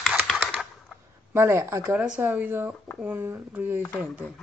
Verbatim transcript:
Vale, ¿a qué hora se ha oído un ruido diferente?